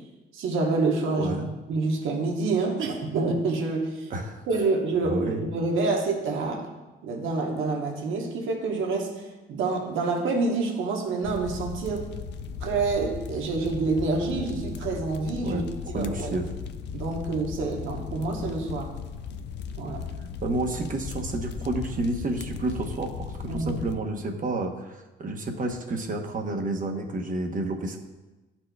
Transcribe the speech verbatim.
Si j'avais le choix, Ouais. je jusqu'à midi, hein. Je, je, je, Ah je oui. me réveille assez tard dans la, dans la matinée, ce qui fait que je reste dans, dans l'après-midi, je commence maintenant à me sentir très, j'ai j'ai de l'énergie, je suis très en vie, je Ouais, suis très prête. productif. Donc, euh, c'est, non, pour moi, c'est le soir. Voilà. Bah, moi aussi, question, c'est-à-dire productivité, je suis plutôt soir parce que tout Mhm. simplement, je sais pas, euh, je sais pas est-ce que c'est à travers les années que j'ai développé